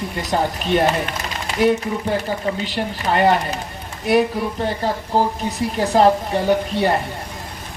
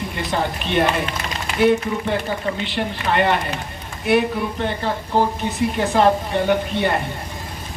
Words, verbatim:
के साथ किया है, एक रुपए का कमीशन खाया है, एक रुपए का कोई किसी के साथ गलत किया है।